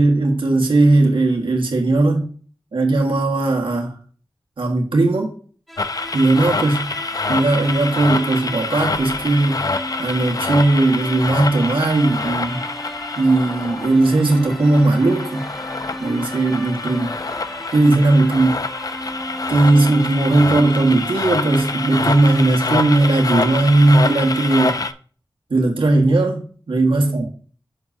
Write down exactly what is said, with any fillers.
Entonces el, el- el señor eh, llamaba a, a mi primo y dijo, no, pues venga, venga por, por su papá, que es que anoche nos fuimos a tomar y, y, y él se sentó como maluco, me dice mi primo. Y dicen a mi primo. Entonces mi primo fue por, por mi tío, pues tú te imaginas que me la llevó ahí delante de- del otro señor, lo iba hasta.